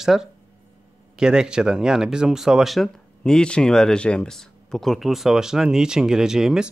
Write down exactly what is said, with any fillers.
Gerekçeden, yani bizim bu savaşın niçin vereceğimiz, bu Kurtuluş Savaşı'na niçin gireceğimiz